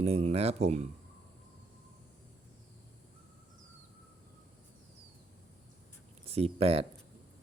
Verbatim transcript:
หนึ่งนะครับผมสี่แปด